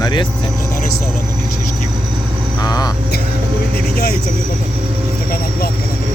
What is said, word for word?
Арест? Там де нарисовано, інший шкіл. А. Він не міняється, він така накладка на